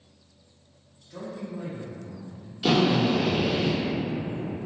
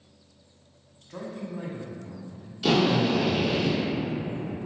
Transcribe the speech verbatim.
Striking right up front, he